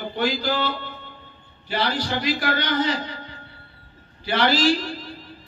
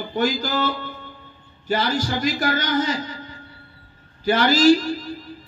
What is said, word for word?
कोई तो तैयारी सभी कर रहा है, तैयारी